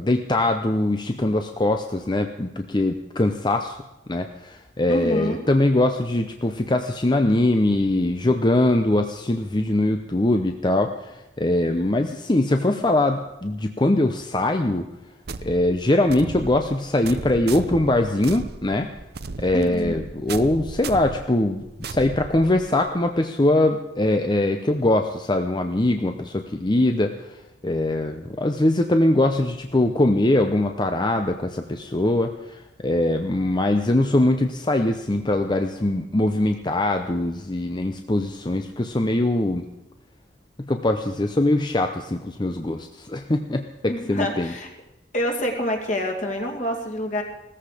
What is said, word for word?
deitado, esticando as costas, né? Porque cansaço, né? É, uhum. Também gosto de, tipo, ficar assistindo anime, jogando, assistindo vídeo no YouTube e tal. É, mas, assim, se eu for falar de quando eu saio, é, geralmente eu gosto de sair pra ir ou pra um barzinho, né? É, ou, sei lá, tipo, sair pra conversar com uma pessoa é, é, que eu gosto, sabe? Um amigo, uma pessoa querida. É, às vezes eu também gosto de, tipo, comer alguma parada com essa pessoa. É, mas eu não sou muito de sair, assim, pra lugares movimentados e nem exposições, porque eu sou meio... Como é que eu posso dizer? Eu sou meio chato, assim, com os meus gostos. É que você me entende. Eu sei como é que é, eu também não gosto de lugar